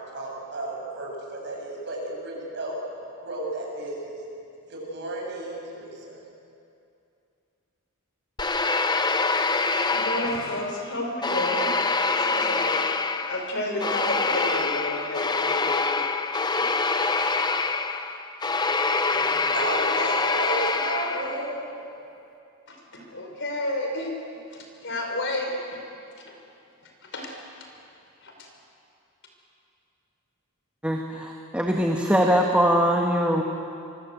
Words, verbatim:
call uh, first for that is, but it really helped grow that business. Good morning, Teresa. Good morning, folks. I'm trying to everything set up on your